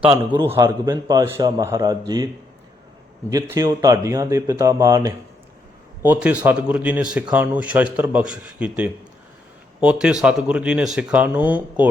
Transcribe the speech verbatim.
ਧੰਨ ਗੁਰੂ ਹਰਗੋਬਿੰਦ ਪਾਤਸ਼ਾਹ ਮਹਾਰਾਜ ਜੀ ਜਿੱਥੇ ਉਹ ਢਾਡੀਆਂ ਦੇ ਪਿਤਾਮਹ ਨੇ, ਉੱਥੇ ਸਤਿਗੁਰੂ ਜੀ ਨੇ ਸਿੱਖਾਂ ਨੂੰ ਸ਼ਸਤਰ ਬਖਸ਼ਿਸ਼ ਕੀਤੇ। ਉੱਥੇ ਸਤਿਗੁਰੂ ਜੀ ਨੇ ਸਿੱਖਾਂ ਨੂੰ